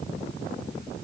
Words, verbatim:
(no speech)